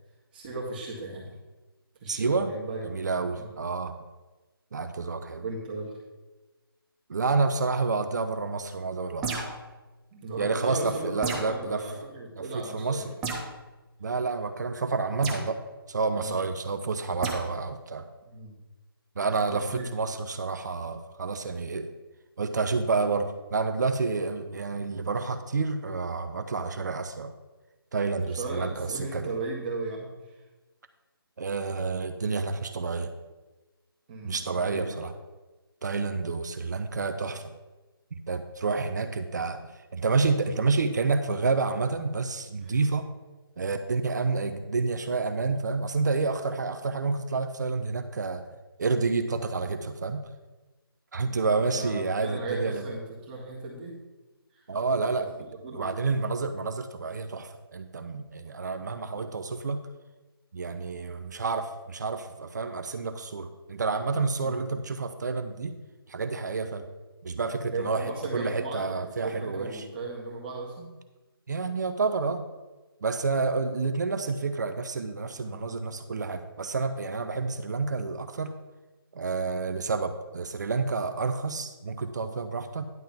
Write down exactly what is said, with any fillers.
سيوة في الشتاء يعني. في الشتاء سيوة بحبها جدا. جميلة أوي، اه. اه. لا أنت ذوقك حلو. وانت قول لي. لا أنا بصراحة بقضيها برا مصر معظم الوقت. يعني خلاص جربتها لف اصلا؟ لف لف, لف قول لفيت في على مصر. مصر. لا لا أنا بتكلم سفر عامة بقى، سواء اه. مصايف سواء فسحة بره بقى وبتاع. مم. لا أنا لفيت في مصر بصراحة خلاص يعني. قلت هشوف بقى بره. لا أنا دلوقتي يعني اللي بروحها كتير، آه، بطلع على شرق آسيا، تايلاند شرق وسريلانكا والسكة اسيا دي. طبيعي أوي يعني. آه، الدنيا هناك مش طبيعية. مش مم. طبيعية بصراحة. تايلاند وسريلانكا تحفة. انت تروح هناك، انت انت ماشي انت, انت ماشي كأنك في غابة عامة بس نظيفة. آه، الدنيا امن الدنيا شوية امان، فاهم؟ اصل انت ايه اخطر حاجة اخطر حاجة ممكن تطلع لك في تايلاند هناك؟ آه، قرد يجي يتنطط على كتفك، فاهم؟ بتبقى ماشي ده عادي آخر حاجة الدنيا تخاف إن أنت جميلة. تروح الحتت دي. اه لا لا. ولا موجود وبعدين برضه. المناظر مناظر طبيعية تحفة. انت م- يعني انا مهما حاولت اوصف لك، يعني مش هعرف مش هعرف افهم ارسم لك الصوره. انت عامه الصور اللي انت بتشوفها في تايلاند دي، الحاجات دي حقيقيه فعلا. مش بقى فكره ان هي هو هم حته أصلا كل جنب بعض حته يعني فيها حلو سريلانكا ووحش. وتايلاند جنب بعض أصلا. يعني يعتبر اه. بس الاثنين نفس الفكره، نفس ال... نفس المناظر، نفس كل حاجه. بس انا يعني انا بحب سريلانكا الاكتر. آه لسبب، سريلانكا ارخص، ممكن تقعد فيها براحتك.